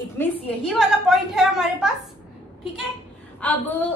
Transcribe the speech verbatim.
It means यही वाला point है हमारे पास, ठीक है। अब